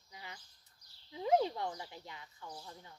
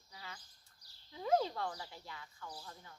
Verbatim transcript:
นะคะเฮ้ยเบาแล้วก็ยาเขาค่ะพี่น้อง